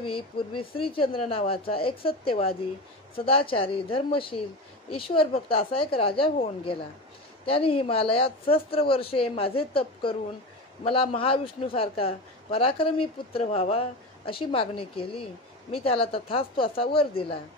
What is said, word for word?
पूर्वी श्रीचंद्र नावाचा एक सत्यवादी, सदाचारी, धर्मशील, ईश्वर भक्त असा एक राजा होऊन गेला. त्याने हिमालयात सहस्त्र वर्षे माझे तप करून मला महाविष्णूसारखा पराक्रमी पुत्र व्हावा अशी मागणी केली. मी त्याला तथास्तु असा वर दिला.